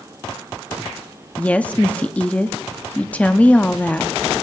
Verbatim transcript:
Yes, Missy Edith, you tell me all that.